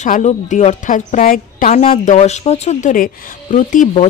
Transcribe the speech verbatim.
সাল অবধি অর্থাৎ প্রায় টানা দশ বছর ধরে প্রতি বছর